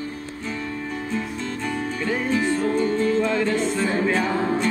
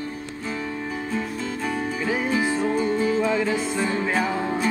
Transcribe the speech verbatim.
Querer solo agradecer-me